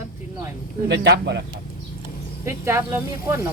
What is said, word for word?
ได้จับบ่ล่ะครับได้จับแล้วมีคน